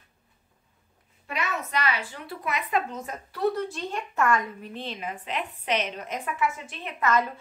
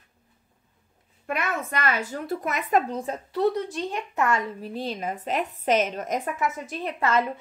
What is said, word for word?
Pra usar junto com essa blusa, tudo de retalho, meninas. É sério, essa caixa de retalho